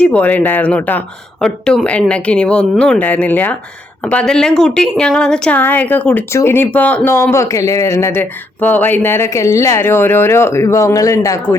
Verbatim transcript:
പോലെ ഉണ്ടായിരുന്നു കേട്ടോ. ഒട്ടും എണ്ണക്കിനിവ് ഒന്നും ഉണ്ടായിരുന്നില്ല. അപ്പം അതെല്ലാം കൂട്ടി ഞങ്ങളങ്ങ് ചായയൊക്കെ കുടിച്ചു. ഇനിയിപ്പോൾ നോമ്പൊക്കെ അല്ലേ വരുന്നത്, അപ്പോൾ വൈകുന്നേരമൊക്കെ എല്ലാവരും ഓരോരോ വിഭവങ്ങൾ ഉണ്ടാക്കൂല.